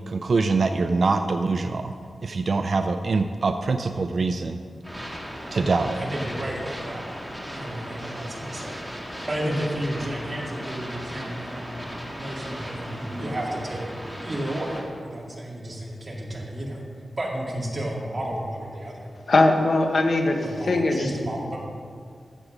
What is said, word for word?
conclusion that you're not delusional if you don't have a, in, a principled reason to doubt. I think you're right. But I think if you take hands of it, you have to take either or. I'm not saying you just say you can't determine either, but you can still model one or the other. Uh, well, I mean, the thing is,